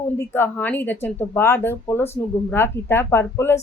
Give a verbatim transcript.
ਉਹਦੀ ਕਹਾਣੀ ਰਚਣ ਤੋਂ ਬਾਅਦ ਪੁਲਿਸ ਨੂੰ ਗੁੰਮਰਾਹ ਕੀਤਾ, ਪਰ ਪੁਲਿਸ